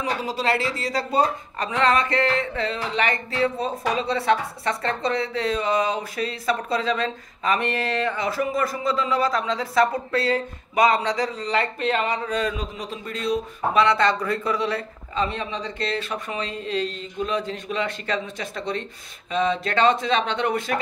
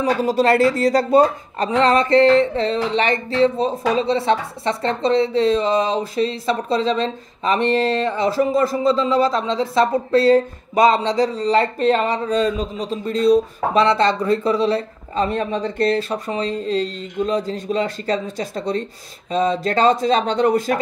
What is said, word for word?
নতুন নতুন আইডিয়া দিয়ে থাকবো। আপনারা আমাকে লাইক দিয়ে ফলো করে সাবস্ক্রাইব করে অবশ্যই সাপোর্ট করে যাবেন। আমি অসংখ্য অসংখ্য ধন্যবাদ আপনাদের সাপোর্ট পেয়ে বা আপনাদের লাইক পেয়ে আমার নতুন নতুন ভিডিও বানাতে আগ্রহী করে তোলে। আমি আপনাদেরকে সবসময় এইগুলো জিনিসগুলো শেখানোর চেষ্টা করি, যেটা হচ্ছে যে আপনাদের অবশ্যই